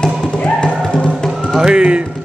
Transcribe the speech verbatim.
Ahí